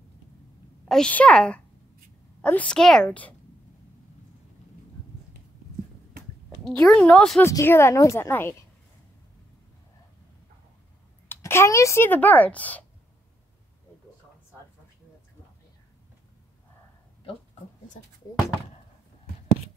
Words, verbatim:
Uh, sure. I'm scared. You're not supposed to hear that noise at night. Can you see the birds? Go inside for a few minutes. Come out here. Go, go inside. Inside.